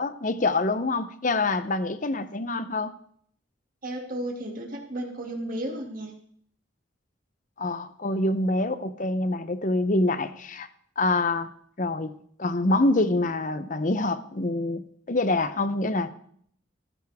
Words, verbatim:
ngay chợ luôn, đúng hông? Nhưng mà bà bà nghĩ cái nào sẽ ngon hơn? Theo tôi thì tôi thích bên cô Dung Béo hơn nha. Ờ, cô Dung Béo, ok nha bà, để tôi ghi lại. À, rồi còn món gì mà bà nghĩ hợp ừm, với gia Đà Lạt không? Nghĩa là